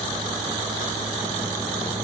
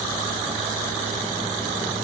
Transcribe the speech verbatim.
(no speech)